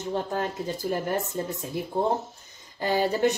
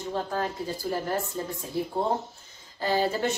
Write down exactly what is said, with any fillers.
جو لابار كي درتو لاباس لاباس عليكم. آه دابا